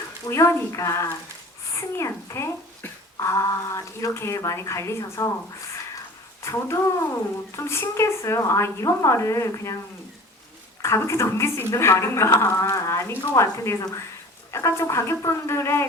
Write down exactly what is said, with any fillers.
우연이가 승희한테 아 이렇게 많이 갈리셔서 저도 좀 신기했어요. 아 이런 말을 그냥 가볍게 넘길 수 있는 말인가 아닌 것 같은데, 그래서 약간 좀 관객분들의